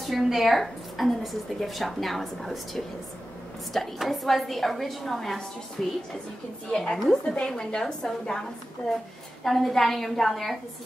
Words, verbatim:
room there, and then this is the gift shop now as opposed to his study. This was the original master suite. As you can see, it echoes the bay window, so down is the down in the dining room down there, this is